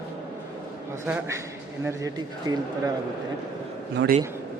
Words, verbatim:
ಹೊಸ energetic feel ಥರ ಆಗುತ್ತೆ ನೋಡಿ.